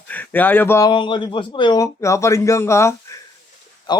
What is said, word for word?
Niyayabangan ka ni Boss Pre, oh. Naparinggan ka. Ako